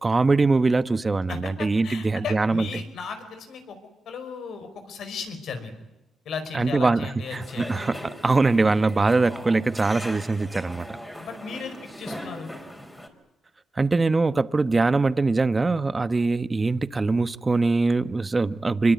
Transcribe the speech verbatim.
Comedy మూవీ‌లా చూసేవాడినండి. అంటే ఏంటి ధ్యా అంటే ధ్యానం మీ అంటే నాకు తెలిసి మీకు ఒక్కొక్కళ్ళు ఒక్కొక్క సజెషన్ ఇచ్చారు మీకు. ఇలా చేయండి, అంటే అలా వాళ్ళ చేయండి, అది చేయండి. అవునండి. వాళ్ళు నా బాధ తట్టుకోలేక చాలా సజెషన్స్ ఇచ్చారనమాట. బట్ మీరేది పిక్ చేసుకున్నారు? అంటే నేను ఒకప్పుడు ధ్యానం అంటే నిజంగా అది ఏంటి కళ్ళు మూసుకొని స బ్రీత్